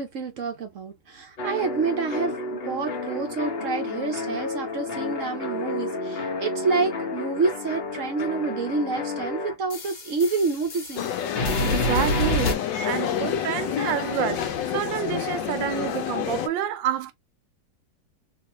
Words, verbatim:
We'll talk about. I admit I have bought clothes or tried hairstyles after seeing them in movies. It's like movies set trends in our daily lifestyle without us even noticing. Exactly, and food trends as well. Certain dishes suddenly become popular after